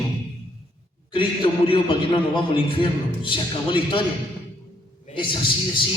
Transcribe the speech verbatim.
Cristo murió para que no nos vamos al infierno. Se acabó la historia. Es así de simple.